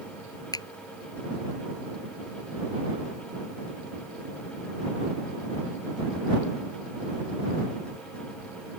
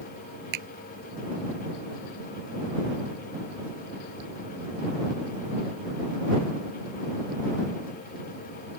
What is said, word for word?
(no speech)